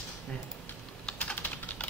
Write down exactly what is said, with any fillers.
này.